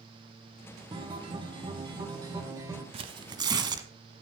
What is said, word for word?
(no speech)